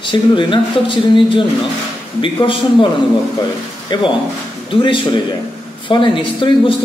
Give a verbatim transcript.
সেগুলো ঋণাত্মক চিরুনির জন্য বিকর্ষণ বল অনুভব করে এবং দূরে সরে যায়, ফলে নিস্তড়িত বস্তু